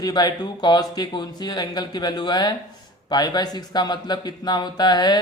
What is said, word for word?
three by two cos के कौन C angle की वैल्यू है, पाई बाई सिक्स का मतलब कितना होता है